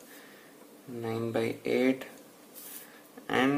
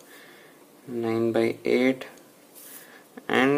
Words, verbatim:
nine by eight and